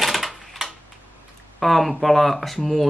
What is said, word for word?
aamupala smoothie.